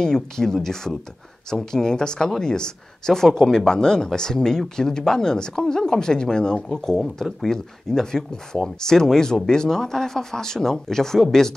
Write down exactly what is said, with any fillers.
meio quilo de fruta, são quinhentas calorias. Se eu for comer banana, vai ser meio quilo de banana. Você, come, você não come isso aí de manhã não, eu como, tranquilo, ainda fico com fome. Ser um ex-obeso não é uma tarefa fácil não. Eu já fui obeso